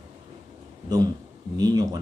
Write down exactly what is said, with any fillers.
Donc ni ɲɔgɔn